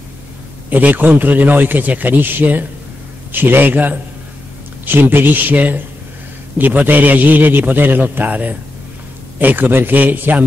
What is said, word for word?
ed è contro di noi che si accanisce, ci lega, ci impedisce di poter agire, di poter lottare. Ecco perché siamo